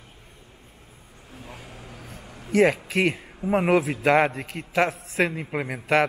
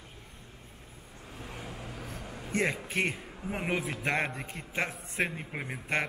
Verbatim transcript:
E aqui uma novidade que está sendo implementada